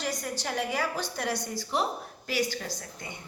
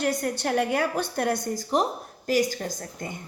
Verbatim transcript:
जैसे अच्छा लगे आप उस तरह से इसको पेस्ट कर सकते हैं।